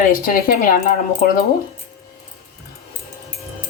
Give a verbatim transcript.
রেস্টে রেখে আমি রান্না আরম্ভ করে দেবো।